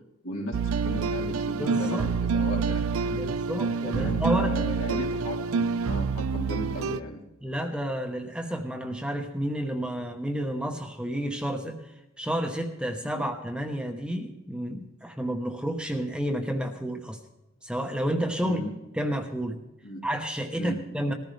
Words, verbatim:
والناس تستخدمها بالظبط بالظبط ده ورقه. لا ده للاسف ما انا مش عارف مين اللي ما مين اللي نصحه يجي في شهر س... شهر ستة سبعة تمانية دي. احنا ما بنخرجش من اي مكان مقفول اصلا، سواء لو انت في شغل كان مقفول، قاعد في شقتك كان مقفول.